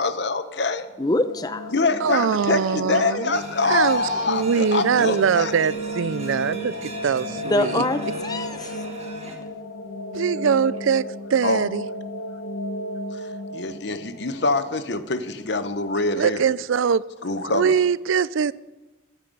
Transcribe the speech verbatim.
I was like, okay. Good child. You ain't got to text your daddy. I said, oh, how sweet. I love that Cena. Look at those sweet. The art. She go text daddy. Oh. Yeah, yeah, you, you saw, I sent you a picture. She got a little red hair. Looking so School sweet. Color. Just a